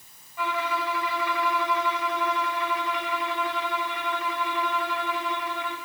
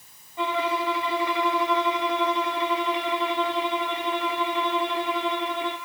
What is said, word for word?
(no speech)